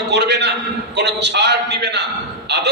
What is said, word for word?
করবে না, কোনো ছাড় দিবে না।